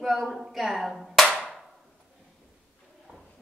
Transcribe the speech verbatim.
roll, go.